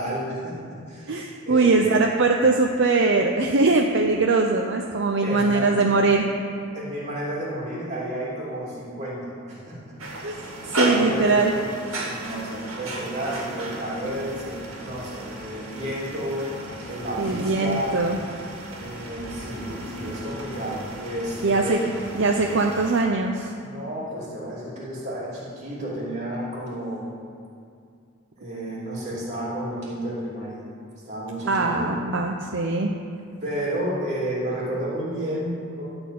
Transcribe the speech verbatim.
Uy, esa parte es súper peligroso, ¿no? Es como mil maneras de morir. En Mil maneras de morir, ahí hay como cincuenta. Sí, literal. No, eso no puede ser gástrico, el paro de, se- no sé, el viento, el El viento. asma, eh, sí, sí, es complicado. ¿Y hace, Este, y hace cuántos años? no, pues te voy a decir que yo estaba chiquito, tenía como, eh, no sé, estaba como en quinto de primaria, estaba muy chiquito. Ah, ah, sí. Pero eh, lo recuerdo muy bien